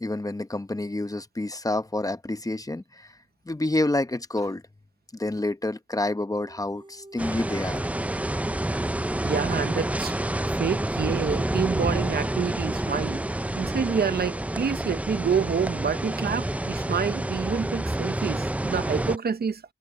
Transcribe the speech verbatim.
Even when the company gives us pizza for appreciation, we behave like it's gold. Then later cry about how stingy they are. Yeah, and that's fake care, team bonding activity smile. Inside we are like, please let me go home, but we clap, we smile, we even take selfies. The hypocrisy is